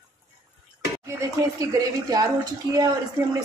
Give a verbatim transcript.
ये देखिए इसकी ग्रेवी तैयार हो चुकी है और इसमें हमने